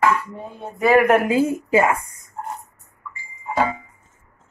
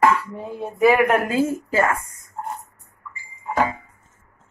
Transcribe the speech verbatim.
इसमें ये डेढ़ डली प्याज,